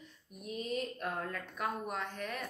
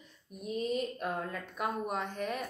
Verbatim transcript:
ये लटका हुआ है